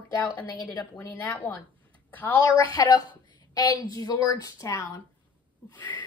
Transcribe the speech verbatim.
out, and they ended up winning that one. Colorado and Georgetown.